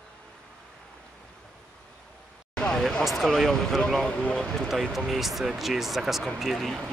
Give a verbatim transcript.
Most kolejowy w Elblągu, tutaj to miejsce, gdzie jest zakaz kąpieli.